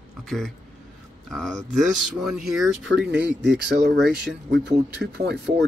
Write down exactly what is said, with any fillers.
Okay. Uh, this one here is pretty neat. The acceleration, we pulled two point four